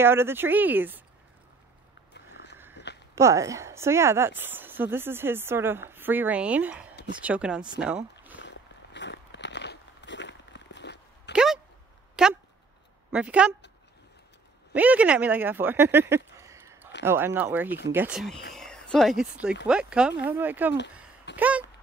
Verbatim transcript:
out of the trees. But, so yeah, that's, so this is his sort of free reign. He's choking on snow. Come on, come. Murphy, come. What are you looking at me like that for? Oh, I'm not where he can get to me. So he's like, what? Come? How do I come? Come on.